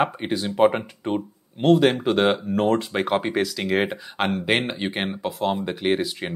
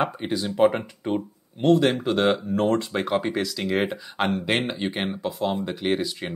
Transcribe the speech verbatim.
up, it is important to move them to the notes by copy pasting it, and then you can perform the clear history and